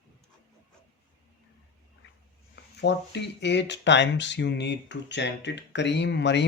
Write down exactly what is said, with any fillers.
forty-eight times you need to chant it. Kareem Mareem